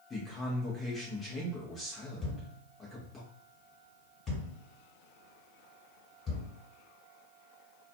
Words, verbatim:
The convocation chamber was silent, like a